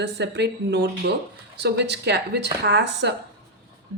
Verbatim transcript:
a separate notebook, so which ca- which has uh,